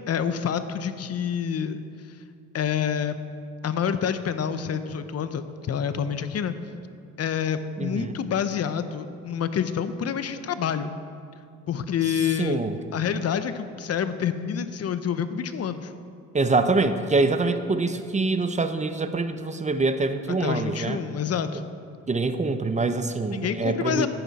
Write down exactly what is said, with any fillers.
é o fato de que é, a maioridade penal ser dezoito anos, que ela é atualmente aqui, né, é uhum. muito baseado numa questão puramente de trabalho. Porque Sim. a realidade é que o cérebro termina de se desenvolver com vinte e um anos. Exatamente, que é exatamente por isso que nos Estados Unidos é proibido você beber até vinte e um até anos, vinte e um, né? Exato. E ninguém cumpre, mas assim... Ninguém cumpre, é mas é